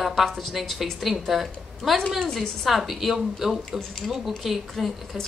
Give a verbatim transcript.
a pasta de dente fez trinta, mais ou menos isso, sabe? E eu, eu, eu julgo que, que